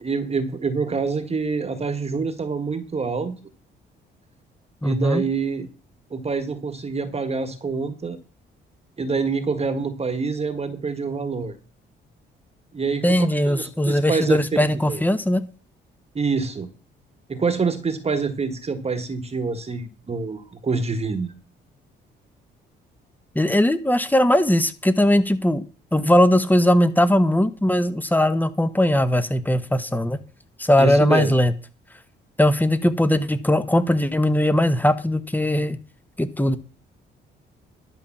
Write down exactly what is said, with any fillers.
E, e, e por causa que a taxa de juros estava muito alta, uhum. e daí o país não conseguia pagar as contas, e daí ninguém confiava no país e a moeda perdia o valor. E aí, Entendi. Os, os investidores perdem confiança, né? Isso. E quais foram os principais efeitos que seu pai sentiu, assim, no, no custo de vida? Ele, ele- eu acho que era mais isso, porque também, tipo, o valor das coisas aumentava muito, mas o salário não acompanhava essa hiperinflação, né? O salário era Isso mais mesmo. lento. Então, fim de que o poder de cro- compra diminuía mais rápido do que, que tudo.